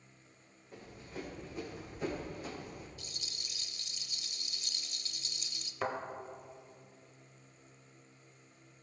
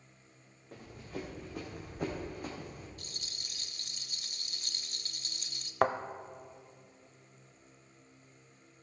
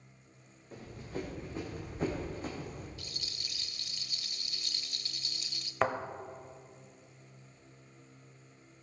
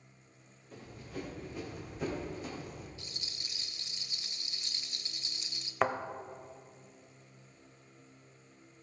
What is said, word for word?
(no speech)